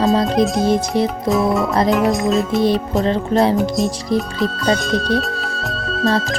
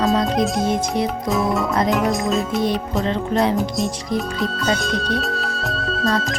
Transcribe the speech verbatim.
আমাকে দিয়েছে। তো আরেকবার বলে দিই, এই প্রোডাক্টগুলো আমি কিনেছি ফ্লিপকার্ট থেকে, মাত্র